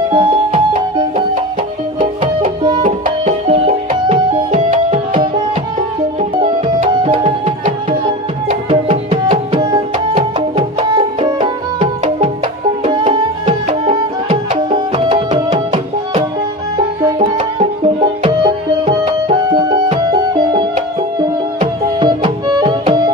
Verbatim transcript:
(no speech)